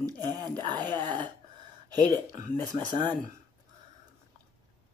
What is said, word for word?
and I uh, hate it. I miss my son.